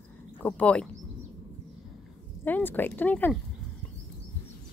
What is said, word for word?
Good boy. Learns quick, doesn't he then?